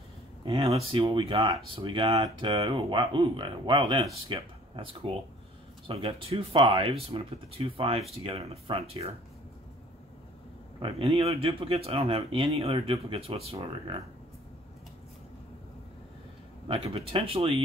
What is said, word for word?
And let's see what we got. So we got, uh, ooh, wow, ooh, a wild and a skip. That's cool. So I've got two fives. I'm going to put the two fives together in the front here. Do I have any other duplicates? I don't have any other duplicates whatsoever here. I could potentially